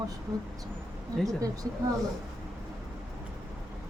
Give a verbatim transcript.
কষ্ট হচ্ছে, পেপসি খাওয়া না।